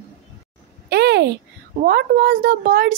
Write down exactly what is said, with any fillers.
Hey, what was the bird